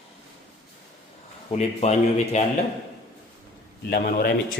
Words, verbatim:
ሁለት ባኞ ቤት ያለው ለመኖሪያ ምቹ